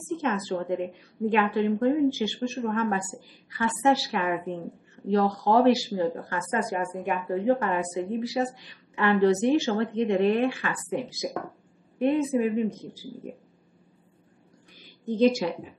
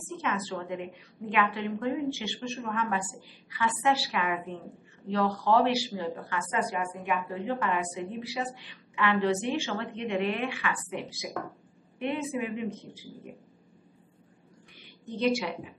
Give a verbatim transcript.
حسی که از شما داره نگهداری میکنه، این چشمش رو هم بسته، خستش کردین یا خوابش میاد یا خسته است یا از نگهداری یا پرستاری بیش از اندازه شما دیگه داره خسته میشه. بریزیم ببینیم دیگه چی میگه. دیگه چه